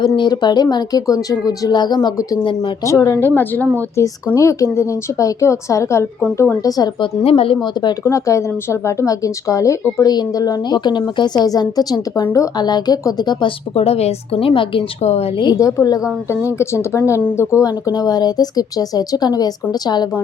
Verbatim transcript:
నీరు పడి మనకి కొంచెం గుజ్జులాగా మగ్గుతుంది అనమాట. చూడండి, మధ్యలో మూత తీసుకుని కింది నుంచి పైకి ఒకసారి కలుపుకుంటూ ఉంటే సరిపోతుంది. మళ్ళీ మూత పెట్టుకుని ఒక ఐదు నిమిషాల పాటు మగ్గించుకోవాలి. ఇప్పుడు ఇందులోనే ఒక నిమ్మకాయ సైజ్ అంతా చింతపండు అలాగే కొద్దిగా పసుపు కూడా వేసుకుని మగ్గించుకోవాలి. ఇదే పుల్లగా ఉంటుంది, ఇంకా చింతపండు ఎందుకు అనుకునే వారైతే స్కిప్ చేసేయచ్చు, కానీ వేసుకుంటే చాలా బాగుంటుంది.